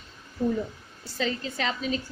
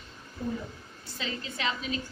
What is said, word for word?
फूल। इस तरीके से आपने लिख